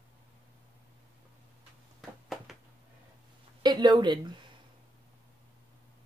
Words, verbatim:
It loaded.